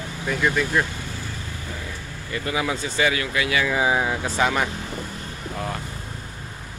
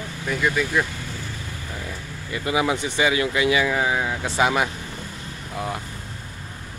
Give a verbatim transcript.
Thank you, thank you. Uh, ito naman si Sir, yung kanyang uh, kasama. Oh.